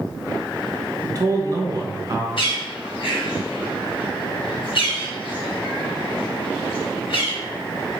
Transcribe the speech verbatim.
told no one about it.